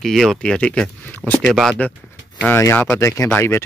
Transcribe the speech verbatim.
की ये होती है, ठीक है। उसके बाद यहाँ पर देखें भाई बैठे